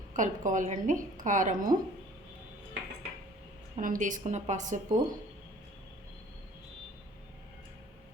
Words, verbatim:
కలుపుకోవాలండి. కారము, మనం తీసుకున్న పసుపు,